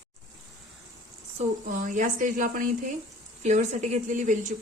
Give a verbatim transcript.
so या स्टेजला आपण इथे फ्लेवरसाठी घेतलेली वेलची